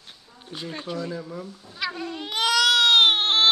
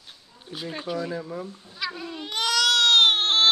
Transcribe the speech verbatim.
You been fun at Mom?